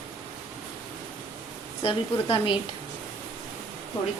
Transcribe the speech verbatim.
चवीपुरता मीठ, थोडी